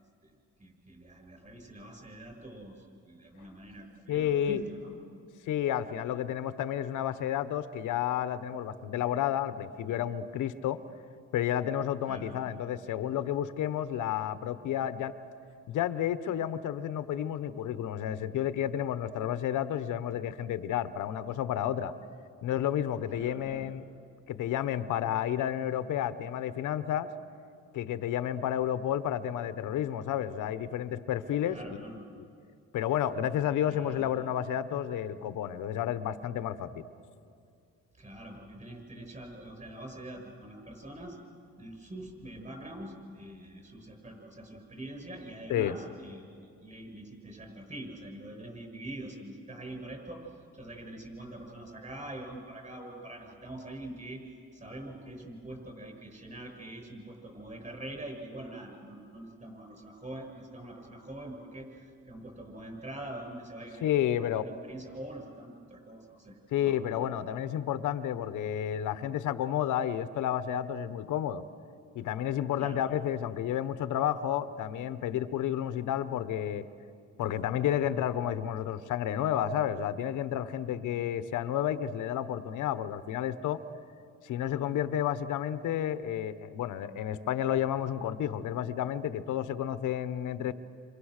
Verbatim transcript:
que, que le, le revise la base de datos de alguna manera con el registro, ¿no? Sí, al final lo que tenemos también es una base de datos que ya la tenemos bastante elaborada, al principio era un Cristo, pero ya la tenemos automatizada, entonces según lo que busquemos, la propia, ya, ya de hecho ya muchas veces no pedimos ni currículums, en el sentido de que ya tenemos nuestra base de datos y sabemos de qué gente tirar, para una cosa o para otra. No es lo mismo que te llamen, que te llamen para ir a la Unión Europea tema de finanzas, que que te llamen para Europol para tema de terrorismo, ¿sabes? O sea, hay diferentes perfiles. Pero bueno, gracias a Dios hemos elaborado una base de datos del copón, entonces ahora es bastante más fácil. Claro, porque tenés, tenés ya, o sea, la base de datos con las personas, sus eh, backgrounds, eh, sus expertos, o sea, su experiencia, y además sí. eh, le, le hiciste ya el perfil, o sea, que lo tenés bien dividido. Si necesitas a alguien para esto, ya sabes que tenés cincuenta personas acá y vamos para acá, vamos para acá. Necesitamos a alguien que sabemos que es un puesto que hay que llenar, que es un puesto como de carrera y que, bueno, nada, no, no necesitamos una persona joven, necesitamos una persona joven porque es un puesto como de entrada, donde se va a ir sí, con pero... experiencia o necesitamos otra cosa, no sé. Sí, pero bueno, también es importante porque la gente se acomoda y esto de la base de datos es muy cómodo. Y también es importante a veces, aunque lleve mucho trabajo, también pedir currículums y tal porque, porque también tiene que entrar, como decimos nosotros, sangre nueva, ¿sabes? O sea, tiene que entrar gente que sea nueva y que se le dé la oportunidad, porque al final esto, si no se convierte básicamente, eh, bueno, en España lo llamamos un cortijo, que es básicamente que todos se conocen entre